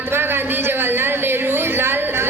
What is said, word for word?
Mahatma Gandhi, Jawaharlal Nehru, Lal